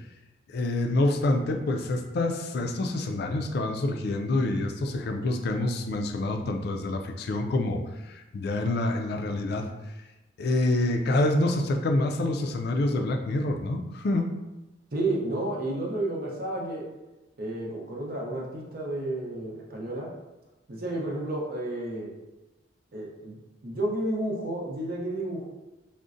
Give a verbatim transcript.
Eh, no obstante, pues estas, estos escenarios que van surgiendo y estos ejemplos que hemos mencionado tanto desde la ficción como ya en la, en la realidad, eh, cada vez nos acercan más a los escenarios de Black Mirror, ¿no? Sí, no, y lo otro que conversaba que eh, con otra, una artista de, española, decía que, por ejemplo, eh, eh, yo que dibujo y ella que dibuja,